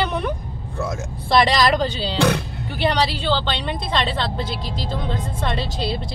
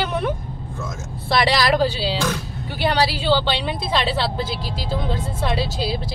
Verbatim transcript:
मोनू साढ़े आठ बज गए हैं क्योंकि हमारी जो अपॉइंटमेंट थी साढ़े सात बजे की थी, तो हम घर से साढ़े छह बजे